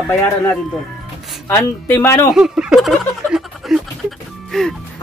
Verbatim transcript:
Bayaran natin to. Antimano.